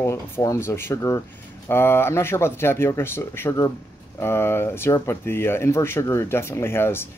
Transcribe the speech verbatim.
forms of sugar. Uh, I'm not sure about the tapioca sugar uh, syrup, but the uh, invert sugar definitely has